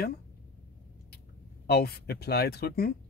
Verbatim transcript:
auf Apply drücken